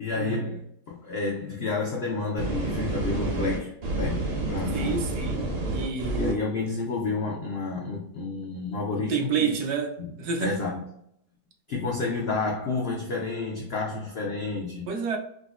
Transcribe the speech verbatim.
E aí é, criaram essa demanda aqui de cabelo black, né? Sim, sim. E... e aí alguém desenvolveu uma, uma, um, um algoritmo. Um template, né? Exato. Que consegue dar curva diferente, cacho diferente. Pois é.